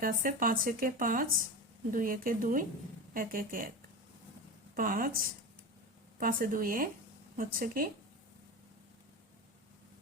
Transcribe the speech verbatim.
আছে পাঁচ একে পাঁচ, দুই একে দুই, এক একে এক, পাঁচ, পাঁচে দুইয়ে হচ্ছে কি